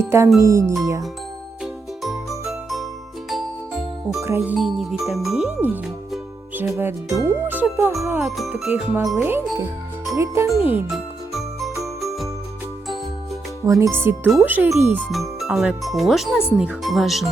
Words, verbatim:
Вітамінія. У країні Вітамінія живе дуже багато таких маленьких вітамінок. Вони всі дуже різні, але кожна з них важлива.